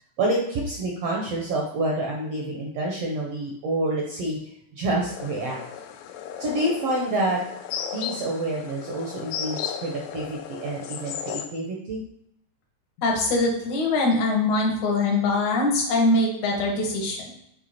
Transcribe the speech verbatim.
Well, it keeps me conscious of whether I'm living intentionally or, let's say, just react. So they find that this awareness also improves productivity and even creativity. Absolutely, when I'm mindful and balanced, I make better decisions.